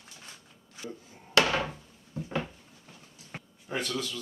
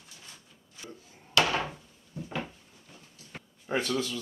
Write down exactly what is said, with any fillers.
Alright, so this was